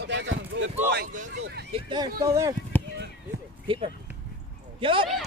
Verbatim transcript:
Good boy. Keep there, go there. Keep her. Get up.